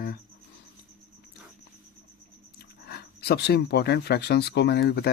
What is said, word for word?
सबसे important fractions को मैंने भी बताया